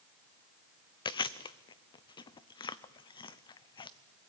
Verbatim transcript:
(no speech)